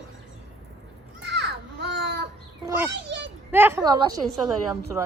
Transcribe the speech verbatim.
Mama. Ne? Ne? Mama şey söylerim Turan.